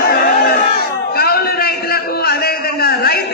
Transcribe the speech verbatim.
కౌలు రైతులకు అదేవిధంగా రైతు